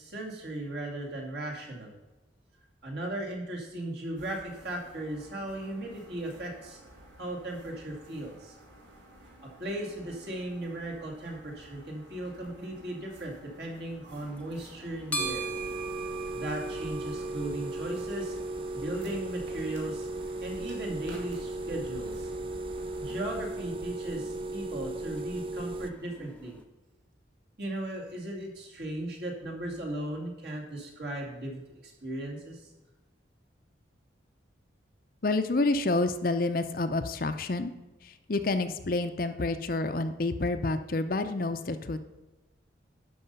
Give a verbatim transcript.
sensory rather than rational. Another interesting geographic factor is how humidity affects how temperature feels. A place with the same numerical temperature can feel completely different depending on moisture in the air. That changes clothing choices, building materials, and even daily schedules. Geography teaches people to read comfort differently. You know, isn't it strange that numbers alone can't describe lived experiences? Well, it really shows the limits of abstraction. You can explain temperature on paper, but your body knows the truth.